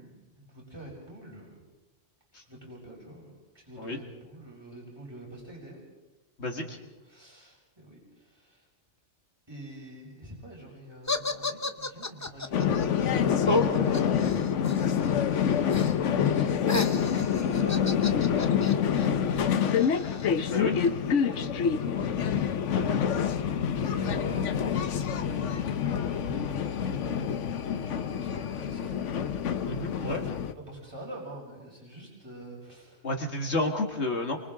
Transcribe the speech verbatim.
Vodka Red Bull, euh, mais tout va bien, tu vois. Petite vodka Oui, Red Bull, euh, Red Bull euh, pastèque d'ailleurs. basique. Et oui. Et, et c'est pas, genre, il y a un mec qui vient, il me drague dessus. Ah, yes. Oh! The next station is Good Street. Ouais. Pas parce que c'est un homme, hein, mais c'est juste. Euh... Ouais, t'étais déjà en couple, euh, non?